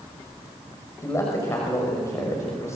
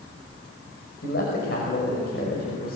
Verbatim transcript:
He left the capital in a carriage.